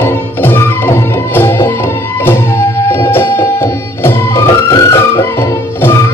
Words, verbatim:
(no speech)